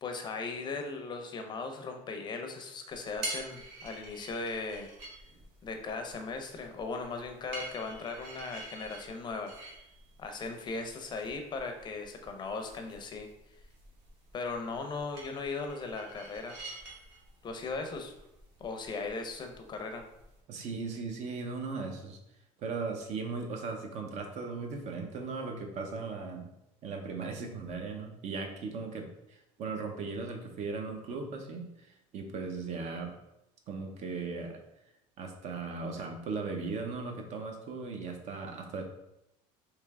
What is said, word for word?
Pues hay de los llamados rompehielos, esos que se hacen al inicio de, de cada semestre, o bueno, más bien cada que va a entrar una generación nueva. Hacen fiestas ahí para que se conozcan y así. Pero no, no, yo no he ido a los de la carrera. ¿Tú has ido a esos? O si hay de esos en tu carrera. Sí, sí, sí, he ido a uno de esos. Pero sí, muy, o sea, si contrastas es muy diferente, ¿no? A lo que pasa en la, en la primaria y secundaria, ¿no? Y ya aquí como que, bueno, el rompehielos al que fui era en un club, así. Y pues ya como que hasta, o sea, pues la bebida, ¿no? Lo que tomas tú y hasta, hasta